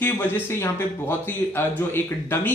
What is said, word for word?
की वजह से यहाँ पे बहुत ही जो एक डमी